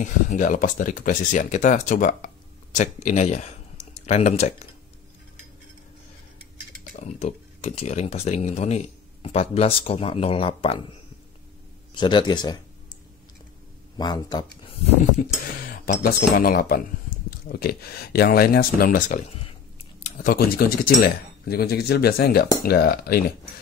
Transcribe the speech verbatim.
nggak lepas dari kepresisian. Kita coba cek ini aja, random check. Untuk keciring pas dari Tony empat belas koma nol delapan. Bisa lihat guys ya, mantap. empat belas koma nol delapan. Oke, yang lainnya sembilan belas kali. Atau kunci-kunci kecil ya. Kunci-kunci kecil biasanya nggak nggak ini